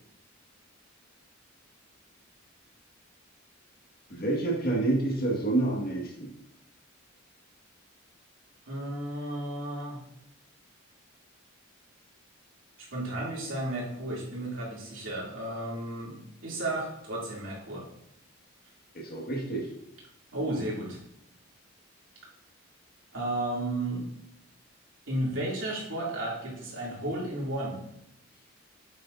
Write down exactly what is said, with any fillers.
Welcher Planet ist der Sonne am nächsten? Äh, Spontan würde ich sagen Merkur, ich bin mir gerade nicht sicher. Ähm, ich sag trotzdem Merkur. Ist auch richtig. Oh, sehr gut. Ähm, in welcher Sportart gibt es ein Hole in One?